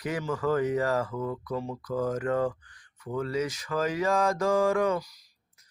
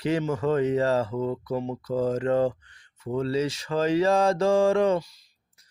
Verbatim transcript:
হাকিম হইয়া হুকুম কর, পুলিশ হইয়া ধর,